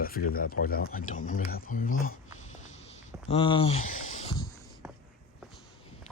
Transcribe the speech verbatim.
I figured that part out. I don't remember that part at all. Uh,